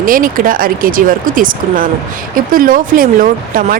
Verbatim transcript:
నేను ఇక్కడ అర కేజీ వరకు తీసుకున్నాను. ఇప్పుడు లో ఫ్లేమ్లో టమాటా